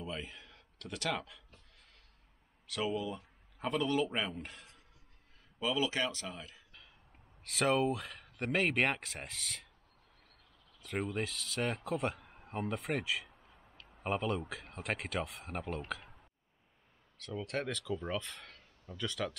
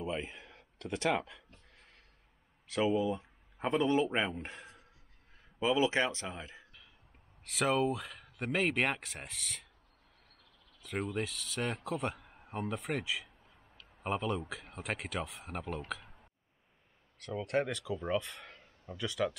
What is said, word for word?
way to the tap. So we'll have another look round. We'll have a look outside. So there may be access through this uh, cover on the fridge. I'll have a look. I'll take it off and have a look. So we'll take this cover off. I've just had